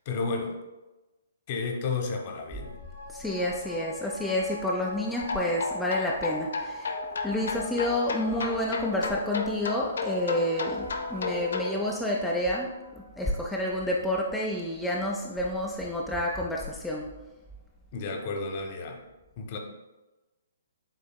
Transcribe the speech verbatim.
Pero bueno, que todo sea para bien. Sí, así es, así es. Y por los niños, pues vale la pena. Luis, ha sido muy bueno conversar contigo. Eh, me, me llevo eso de tarea, escoger algún deporte y ya nos vemos en otra conversación. De acuerdo, Nadia. Un placer.